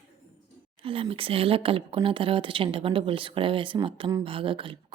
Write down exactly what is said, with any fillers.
అలా మిక్స్ అయ్యేలా కలుపుకున్న తర్వాత చింతపండు పులుసు కూడా వేసి మొత్తం బాగా కలుపుకోవాలి.